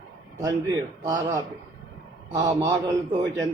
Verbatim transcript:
తండ్రి పారాపి ఆ మాటలతో